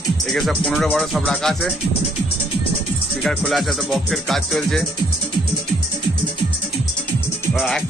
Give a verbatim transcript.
এখানে সব পনেরো বড় সব রাখা আছে, স্পিকার খোলা আছে, তো বক্সের কাজ চলছে।